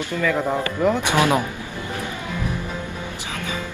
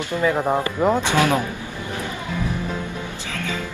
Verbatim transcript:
소금회가 나왔고요. 전어.